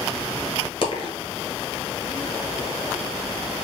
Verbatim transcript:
(no speech)